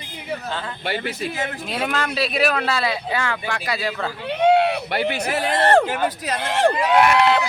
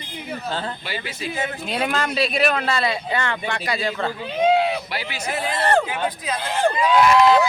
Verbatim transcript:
Minimum degree ఉండాలి పక్కా చెప్పరా. BiPC chemistry